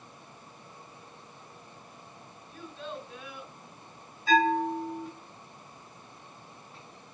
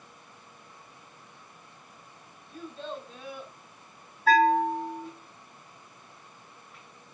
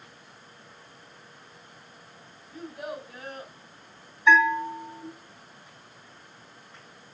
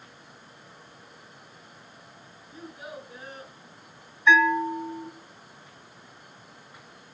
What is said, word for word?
You go, girl.